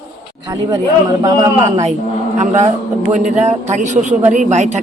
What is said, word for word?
খালি বাড়ি, আমার বাবা মা নাই, আমরা বোনেরা থাকি শ্বশুর বাড়ি, ভাই থাকি